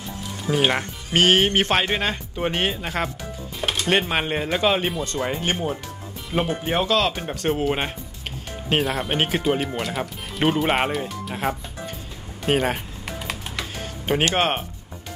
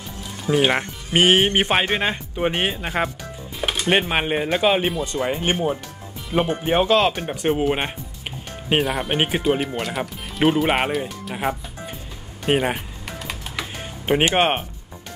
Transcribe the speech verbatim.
นี่นะมีมีไฟด้วยนะตัวนี้นะครับเล่นมันเลยแล้วก็รีโมทสวยรีโมทระบบเลี้ยวก็เป็นแบบเซอร์โวนะนี่นะครับอันนี้คือตัวรีโมทนะครับดูหรูหราเลยนะครับนี่นะตัวนี้ก็